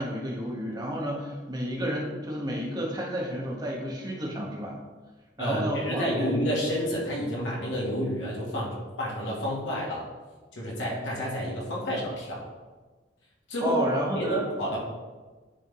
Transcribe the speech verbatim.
有一个鱿鱼，然后呢，每一个人就是每一个参赛选手在一个须子上是吧？然后呃，呢往。其实在鱿鱼的身子，他已经把那个鱿鱼啊就放画成了方块了，就是在大家在一个方块上上，最后哦，然后呢，变得好了。